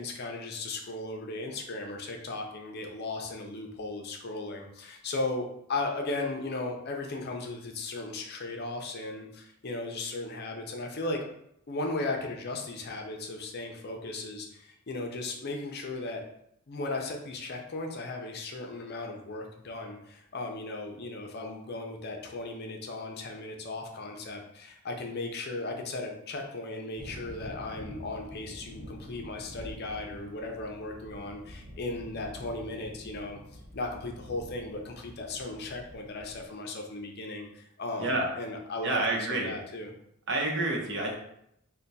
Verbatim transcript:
It's kind of just to scroll over to Instagram or TikTok and get lost in a loophole of scrolling. So I, again, you know, everything comes with its certain trade-offs and, you know, just certain habits. And I feel like one way I could adjust these habits of staying focused is, you know, just making sure that when I set these checkpoints, I have a certain amount of work done. Um, you know, you know, if I'm going with that twenty minutes on, ten minutes off concept, I can make sure I can set a checkpoint and make sure that I'm on pace to complete my study guide or whatever I'm working on in that twenty minutes. You know, not complete the whole thing, but complete that certain checkpoint that I set for myself in the beginning. Um, yeah, and I would yeah, I agree. That too. I agree with you. I